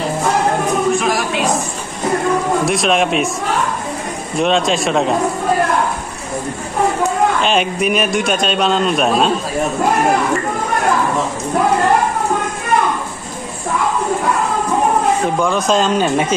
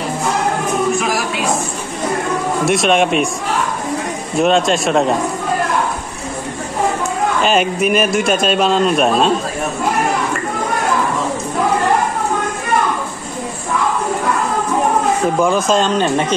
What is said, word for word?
দুশো টাকা পিস দুইশো টাকা পিস জোড়া চারশো টাকা একদিনে দুইটা চাই বানানো যায় না এই বড় চাই আমনের নাকি